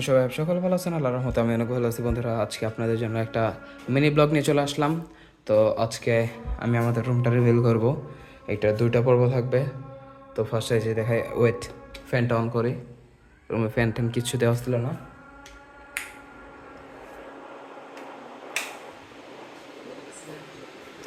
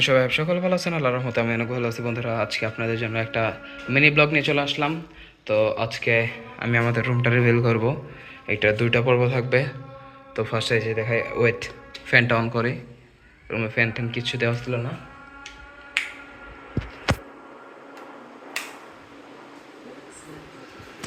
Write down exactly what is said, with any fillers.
সবাই সকল ভালো আছেন? আল্লাহর রহমতে আমি অনেক ভালো আছি বন্ধুরা। আজকে আপনাদের জন্য একটা মিনি ব্লগ নিয়ে চলে আসলাম। তো আজকে আমি আমাদের রুমটা রিভিল করব। এটা দুইটা পর্ব থাকবে। তো ফার্স্টে যে দেখাই, ওয়েট ফ্যানটা অন করি। রুমে ফ্যান ট্যান কিচ্ছু দেওয়া ছিল না।